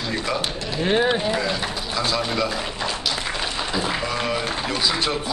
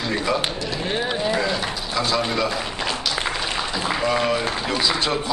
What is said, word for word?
그러니까 네. 네, 감사합니다. 어, 여기서 저